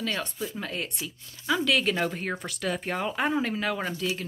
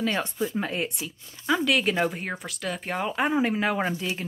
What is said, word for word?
else put in my Etsy. I'm digging over here for stuff, y'all. I don't even know what I'm digging